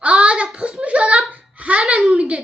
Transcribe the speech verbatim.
Aa da pusmuş adam. Hemen onu getir.